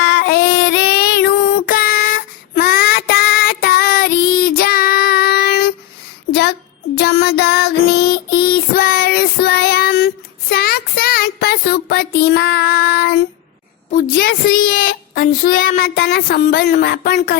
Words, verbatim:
એ રેણુકા માતા તારી જાણ, જગ જમદગ્નિ ઈશ્વર સ્વયં સાક્ષાત પશુપતિમાન. પૂજ્યશ્રીએ અનસુયા માતાના સંબંધમાં પણ